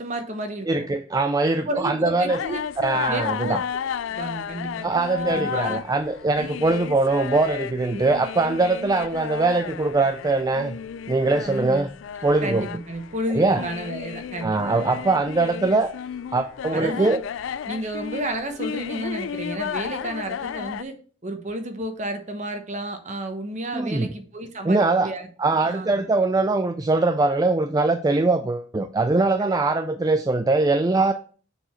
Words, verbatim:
இருக்க மாரி இருக்கும். இருக்கு. ஆமா இருக்கும். அந்த வேலை பொழுதுபோக்குன்னா ஆ அதுதான். கண்டிப்பாங்க, அ கண்டிப்பா. அத தேடிக்கிறாங்க. அந்த எனக்கு பொழுது போணும், போர் அடிக்குதுன்ட்டு. அப்ப அந்த இடத்துல அவங்க அந்த வேலைக்கு குடுக்குற அர்த்தம் என்ன? நீங்களே சொல்லுங்க. பொழுதுபோக்கு. கண்டிப்பா, கண்டிப்பா. சரியா? பொழுதுபோக்கான வேலைதான். ஆ கண்டிப்பா. அப்ப அந்த இடத்துல அப் உங்களுக்கு அதாவது நீங்க ரொம்பவே அழகா சொல்றீங்கன்னு தான் நெனைக்கிறேன். ஏன்னா வேலைக்கான அர்த்தத்த வந்து ஒரு பொழுதுபோக்கு அர்த்தமா இருக்கலாம். அ உண்மையா ம். வேலைக்கு போய் இன்னும் அதான். சம்பாதிக்கக்கூடிய அ ஆ. அடுத்து அடுத்தா ஒண்ணொண்ணா உங்களுக்கு சொல்றேன் பாருங்களேன். உங்களுக்கு நல்லா தெளிவா புரியும். அதனால தான் நான் ஆரம்பத்திலேயே சொல்ட்டேன். எல்லா